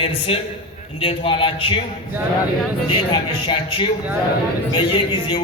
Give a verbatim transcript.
እርስ እንዴት ዋላችሁ እንዴት አመሻችሁ በየጊዜው